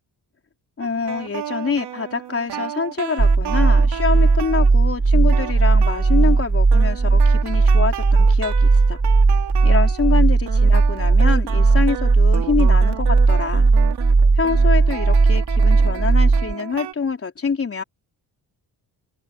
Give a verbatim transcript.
어, 예전에 바닷가에서 산책을 하거나 시험이 끝나고 친구들이랑 맛있는 걸 먹으면서 기분이 좋아졌던 기억이 있어. 이런 순간들이 지나고 나면 일상에서도 힘이 나는 것 같더라. 평소에도 이렇게 기분 전환할 수 있는 활동을 더 챙기면